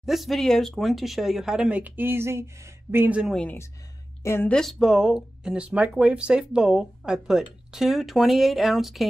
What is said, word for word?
This video is going to show you how to make easy beans and weenies. In this bowl, in this microwave safe bowl, I put two twenty-eight ounce cans